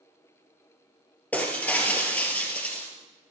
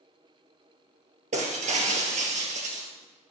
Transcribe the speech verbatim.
(no speech)